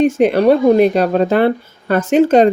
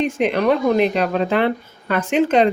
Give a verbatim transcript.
से अमर होने का वरदान हासिल कर